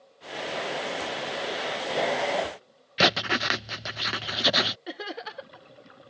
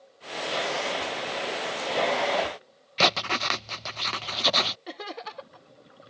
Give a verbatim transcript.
(no speech)